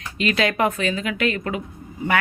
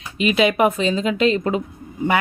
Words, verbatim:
ఈ type of, ఎందుకంటే ఇప్పుడు